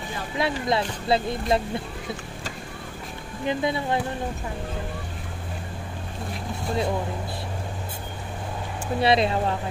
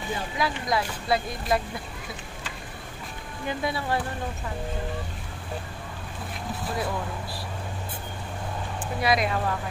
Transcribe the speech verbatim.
Vlog, vlog. Vlog, i-vlog na. Ganda ng ano, ng sunset. Kulay orange. Kunyari, hawakan.